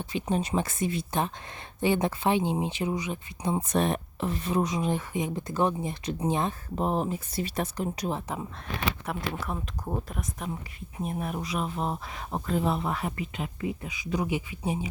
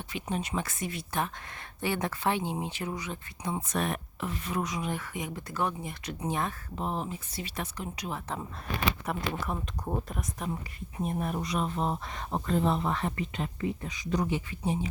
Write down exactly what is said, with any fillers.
kwitnąć maksywita, to jednak fajnie mieć róże kwitnące w różnych jakby tygodniach czy dniach, bo maksywita skończyła tam w tamtym kątku. Teraz tam kwitnie na różowo okrywowa Happy Chappy, też drugie kwitnienie